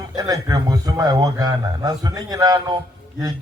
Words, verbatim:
ena kremosoma e wo Ghana na so ne nyina no ye